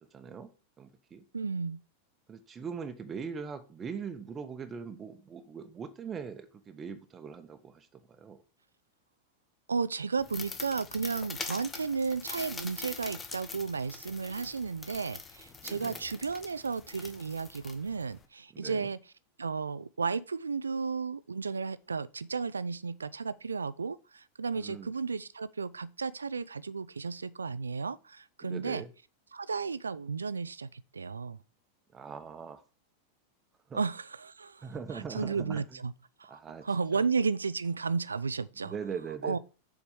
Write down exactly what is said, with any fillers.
잖아요 명백히. 음. 근데 지금은 이렇게 매일 하 매일 물어보게 되면 뭐 뭐 왜 뭐 때문에 그렇게 매일 부탁을 한다고 하시던가요? 어 제가 보니까 그냥 저한테는 차에 문제가 있다고 말씀을 하시는데 제가 네네. 주변에서 들은 이야기로는 네. 이제 어 와이프분도 운전을 할 그러니까 직장을 다니시니까 차가 필요하고 그다음에 이제 음. 그분도 이제 차가 필요하고 각자 차를 가지고 계셨을 거 아니에요? 그런데 네네. 첫아이가 운전을 시작했대요. 아. 정답을 몰랐죠. 아 어 뭔 진짜. 얘긴지 지금 감 잡으셨죠? 네네네네. 어.